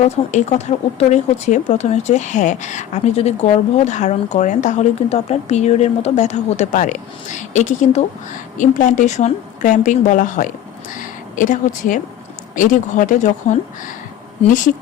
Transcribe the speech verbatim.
প্রথম এই কথার উত্তরে হচ্ছে প্রথমে হচ্ছে হ্যাঁ, আপনি যদি গর্ভ ধারণ করেন তাহলে কিন্তু আপনার পিরিয়ডের মতো ব্যথা হতে পারে। একে কিন্তু ইমপ্ল্যান্টেশন ক্র্যাম্পিং বলা হয়। এটা হচ্ছে এটি ঘটে যখন নিষিক্ত